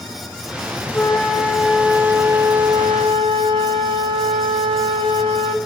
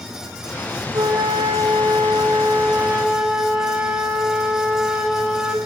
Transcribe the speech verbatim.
(no speech)